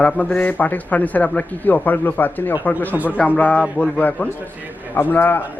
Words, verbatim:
আর আপনাদের এই পার্টেক্স ফার্নিচারে আপনারা কী কী অফারগুলো পাচ্ছেন, এই অফারগুলো সম্পর্কে আমরা বলবো এখন। আমরা